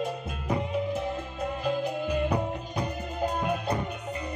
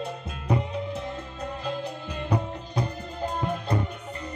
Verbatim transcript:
(no speech)